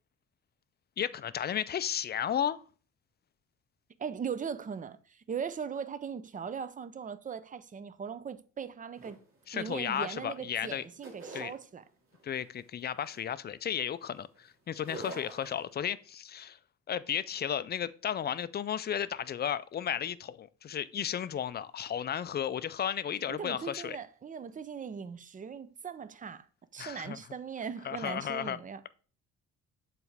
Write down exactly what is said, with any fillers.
也可能炸酱面太咸哦。哎，有这个可能。有些时候，如果他给你调料放重了，做的太咸，你喉咙会被他那个渗透里面压是吧？盐的那个盐的，碱性给烧对起来。对，给给压把水压出来，这也有可能。因为昨天喝水也喝少了，昨天，哎，别提了，那个大董华那个东方树叶在打折，我买了一桶，就是一升装的，好难喝，我就喝完那个我一点都不你怎么最想喝水。近的你怎么最近的饮食运这么差？吃难吃的面，喝难吃的饮料。